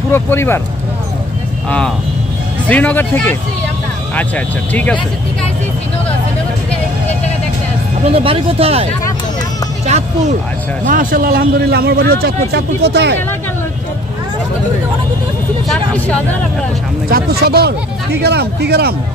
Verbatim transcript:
পুরো পরিবার শ্রীনগর থেকে? আচ্ছা আচ্ছা ঠিক আছে। আপনাদের বাড়ি কোথায়? চাঁদপুর। আচ্ছা মাশাআল্লাহ আলহামদুলিল্লাহ আমার বাড়িও চাঁদপুর। চাঁদপুর কোথায়? চাঁদপুর সদর। কি গ্রাম? কি গ্রাম?